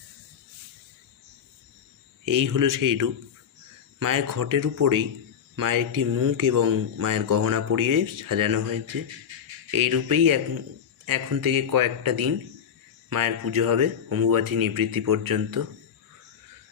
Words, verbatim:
এই হলো সেই রূপ। মায়ের ঘটের উপরেই মায়ের একটি মুখ এবং মায়ের গহনা পরিয়ে সাজানো হয়েছে। এই রূপেই এখন থেকে কয়েকটা দিন মায়ের পুজো হবে অম্বুবাচী নিবৃত্তি পর্যন্ত।